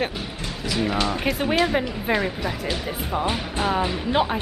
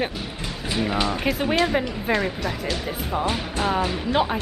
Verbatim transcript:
Nah. Okay, so we have been very productive this far. Um, not